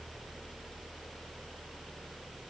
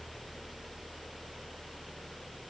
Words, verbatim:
(no speech)